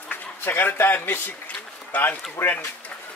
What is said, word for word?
Jakarta, Misik, bahan kuburan